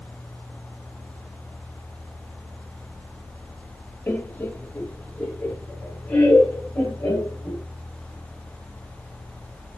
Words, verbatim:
(no speech)